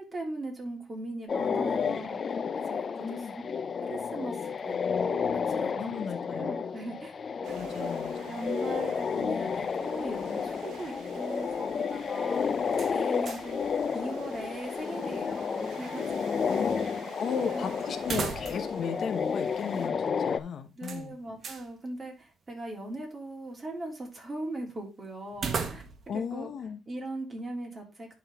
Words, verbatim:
때문에 좀 고민이거든요. 이제 곧 있으면 크리스마스도 있고 그렇지 어 않습니까? 맞아요. 맞아요. 연말도 보내야 되고 연초도 있고 거기다가 애인도 이 월에 생일이에요. 그래 가지고 어우 바쁘시네요. 계속 매달 뭐가 있겠네요 진짜. 네 음. 맞아요. 근데 내가 연애도 살면서 처음 해 보고요. 그리고 어. 이런 기념일 자체가